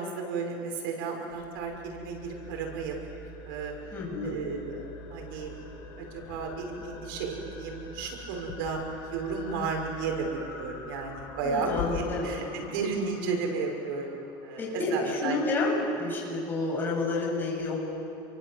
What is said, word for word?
Bazıları böyle mesela anahtar kelime girip arama yapıp, Hı hı. eee, hani, acaba benim endişe ettiğim şu konuda yorum var mı diye de bakıyorum. Yani Hımm, bayağı, hani, anladım. derin inceleme yapıyorum. Eee, Peki, mesela şunu merak ettim şimdi bu aramalarınla ilgili.